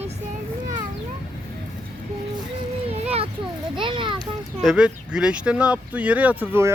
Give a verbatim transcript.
Değil mi arkadaşlar? Evet, güleşte ne yaptı? Yere yatırdı o ya.